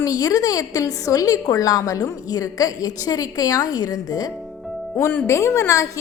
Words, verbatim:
உன் இருதயத்தில் சொல்லிக் கொள்ளாமலும் இருக்க எச்சரிக்கையாயிருந்து உன் தேவனாகிய